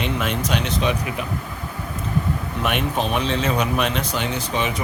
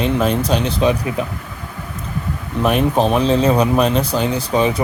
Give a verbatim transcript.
nine sine square theta, nine common ले लें, one minus sine square